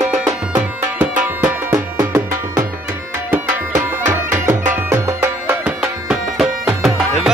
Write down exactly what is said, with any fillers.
(no speech)